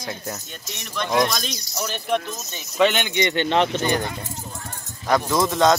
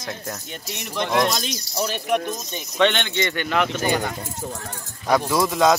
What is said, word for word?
सकते हैं। ये तीन बच्चों वाली और इसका दूध देख पहले के थे नाक दे। अब दूध ला